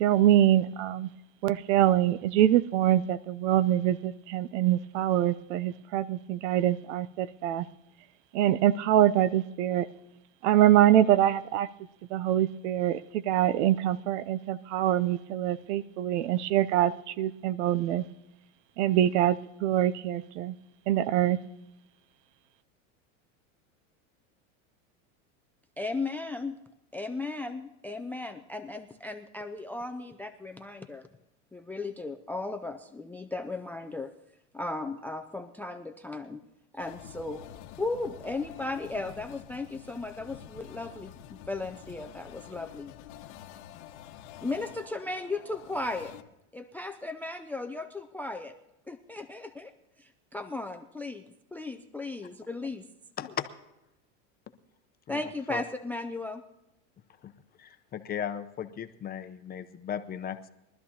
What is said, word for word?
don't mean um, we're failing. Jesus warns that the world may resist him and his followers, but his presence and guidance are steadfast and empowered by the Spirit. I'm reminded that I have access to the Holy Spirit to guide and comfort and to empower me to live faithfully and share God's truth and boldness and be God's glory character in the earth. Amen. Amen. Amen. And, and, and, and we all need that reminder. We really do. All of us. We need that reminder um, uh, from time to time. And so, whoo, anybody else? That was, thank you so much. That was lovely, Valencia. That was lovely. Minister Tremaine, you're too quiet. If Pastor Emmanuel, you're too quiet. Come on, please, please, please, release. Thank you, Pastor Emmanuel. Okay, I'll forgive my, my Zimbabwean accent.